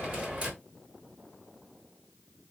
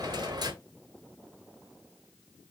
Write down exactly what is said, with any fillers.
(no speech)